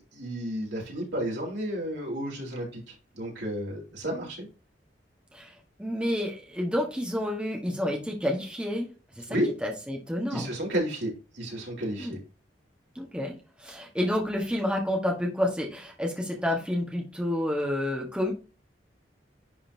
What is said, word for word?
il a fini par les emmener, heu, aux Jeux olympiques. Donc heu, ça a marché. Mais donc ils ont eu ils ont été qualifiés? C'est ça qui Oui, est assez ils se étonnant. sont qualifiés, ils se sont Mmh. qualifiés. OK et donc le film raconte un peu quoi? C'est est-ce que c'est un film plutôt, heu, com